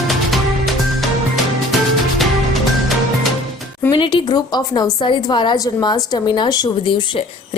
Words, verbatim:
humanity group of Navsari દ્વારા જન્માષ્ટમીના શુભ દિવસે